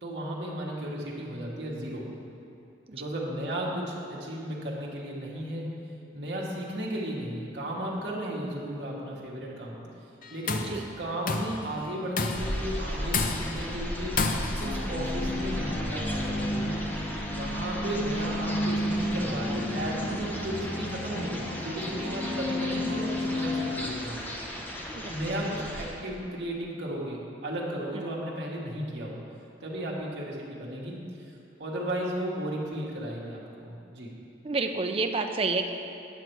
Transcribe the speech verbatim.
तो वहाँ पे हमारी क्यूरियोसिटी हो जाती है ज़ीरो। बिकॉज़ अब नया कुछ अचीव में करने के लिए नहीं है, नया सीखने के लिए नहीं है। काम आप कर रहे हो ज़रूर अपना फ़ेवरेट काम, लेकिन उस काम में आगे बढ़ने के लिए आगे सीखने के लिए कुछ अपॉर्चुनिटी वहाँ पे नया काम कुछ नहीं कर रहा है, ऐसी क्यूरियोसिटी खत्म हो गई। क्यूरियोसिटी मतलब नहीं है नया कुछ एक्टिव क्रिएटिव करोगे, अलग करोगे जो आपने पहले नहीं किया हो, तभी आपकी क्यूरियोसिटी बनेगी। अदरवाइज़ वो बोरिंग फ़ील कराएगी आपको। जी। बिल्कुल, ये बात सही है